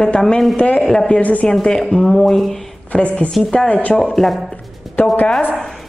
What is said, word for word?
Completamente, la piel se siente muy fresquecita, de hecho la tocas